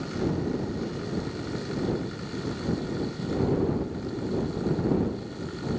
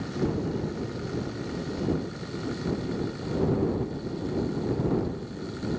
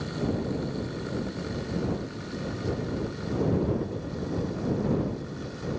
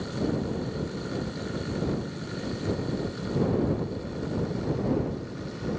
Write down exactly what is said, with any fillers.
(no speech)